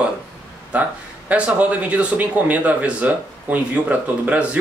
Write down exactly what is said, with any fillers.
roda, tá? Essa roda é vendida sob encomenda à Avesan, com envio para todo o Brasil.